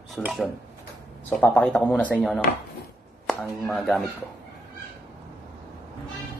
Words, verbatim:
solusyon. So papakita ko muna sa inyo ano ang mga gamit ko.